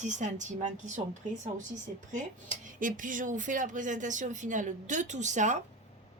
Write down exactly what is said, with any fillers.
petits sentiments qui sont prêts, ça aussi c'est prêt. Et puis je vous fais la présentation finale de tout ça.